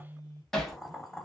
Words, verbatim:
(no speech)